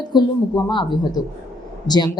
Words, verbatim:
ખુલ્લું મૂકવામાં આવ્યું હતું, જે